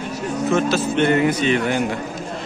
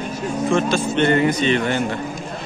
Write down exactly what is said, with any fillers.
to'rtta sut beradigan sigir endi.